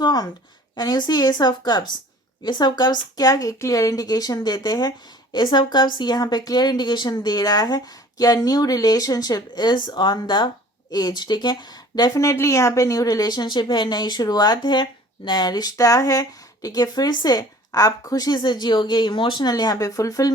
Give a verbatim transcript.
stormed. Can you see Ace of Cups? Ace of Cups क्या clear indication देते हैं? Ace of Cups यहाँ पे क्लियर इंडिकेशन दे रहा है कि a new relationship is on the age. ठीक है, डेफिनेटली यहाँ पे न्यू रिलेशनशिप है, नई शुरुआत है, नया रिश्ता है. ठीक है, फिर से आप खुशी से जियोगे, इमोशनल यहाँ पे फुलफिल